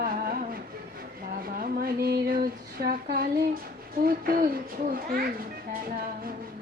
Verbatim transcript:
বাবা মানে রোজ সকালে পুতুল পুতুল খেলা।